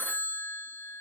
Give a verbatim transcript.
(no speech)